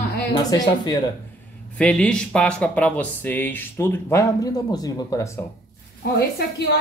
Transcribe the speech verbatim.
é, na sexta-feira. Feliz Páscoa pra vocês. Tudo... Vai abrindo a mãozinha no meu coração. Ó, esse aqui, ó.